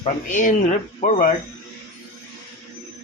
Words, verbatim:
From in, rip forward.